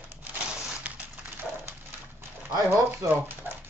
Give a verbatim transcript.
I hope so.